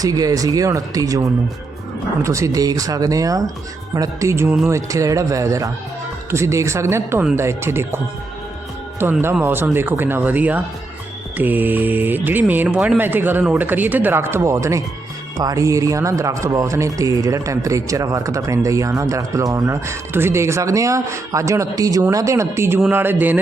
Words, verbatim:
ਅਸੀਂ ਗਏ ਸੀਗੇ ਉਨੱਤੀ ਜੂਨ ਨੂੰ। ਹੁਣ ਤੁਸੀਂ ਦੇਖ ਸਕਦੇ ਆ ਉਨੱਤੀ ਜੂਨ ਨੂੰ ਇੱਥੇ ਦਾ ਜਿਹੜਾ ਵੈਦਰ ਆ ਤੁਸੀਂ ਦੇਖ ਸਕਦੇ ਆ ਧੁੰਦ ਆ। ਇੱਥੇ ਦੇਖੋ ਧੁੰਦ ਦਾ ਮੌਸਮ ਦੇਖੋ ਕਿੰਨਾ ਵਧੀਆ। ਤੇ ਜਿਹੜੀ ਮੇਨ ਪੁਆਇੰਟ ਮੈਂ ਇੱਥੇ ਗੱਲ ਨੋਟ ਕਰੀ ਇੱਥੇ ਦਰਖਤ ਬਹੁਤ ਨੇ, ਪਹਾੜੀ ਏਰੀਆ ਨਾ ਦਰਖਤ ਬਹੁਤ ਨੇ ਅਤੇ ਜਿਹੜਾ ਟੈਂਪਰੇਚਰ ਆ ਫਰਕ ਤਾਂ ਪੈਂਦਾ ਹੀ ਆ ਨਾ ਦਰਖਤ ਲਗਾਉਣ ਨਾਲ। ਅਤੇ ਤੁਸੀਂ ਦੇਖ ਸਕਦੇ ਆ ਅੱਜ ਉਨੱਤੀ ਜੂਨ ਆ ਅਤੇ ਉਨੱਤੀ ਜੂਨ ਵਾਲੇ ਦਿਨ